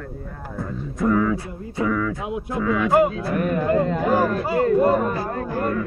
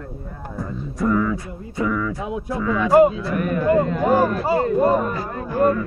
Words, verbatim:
Oh, oh, oh, oh, oh.